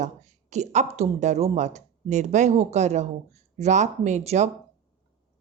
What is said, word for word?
कि अब तुम डरो मत, निर्भय होकर रहो। रात में जब